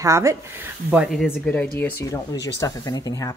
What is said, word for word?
have it, but it is a good idea so you don't lose your stuff if anything happens.